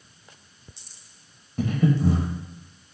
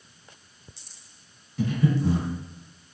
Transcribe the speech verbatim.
(no speech)